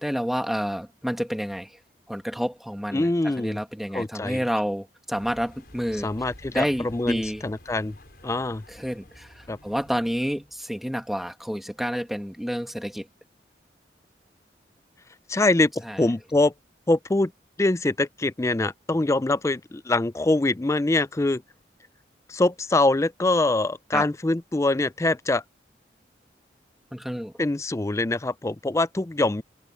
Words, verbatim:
ได้แล้วว่า เอ่อ มันจะเป็นยังไง ผลกระทบของมัอืนน่ะม จากครั้งที่แล้วเป็นยังเขไง ้าทใจ ำให้เราสามารถรับมือสามารถที่ไจดะ้ประเมิดนี สถานการณ์ อา ขึ้น ครับ ผมว่าตอนนี้สิ่งที่หนักกว่าโควิด -19 น่าจะเป็นเรื่องเศรษฐกิจ ใช่เลย ผ ใชผม ่ พอ พอพูดเรื่องเศรษฐกิจเนี่ยน่ะ ต้องยอมรับเลย หลังโควิดมาเนี่ย คือซบเซา แล้วก็กคราับ รฟื้นตัวเนี่ยแทบจะ ค่อนข้าง เป็นศูนย์เลยนะครับผม เพราะว่าทุกหย่อม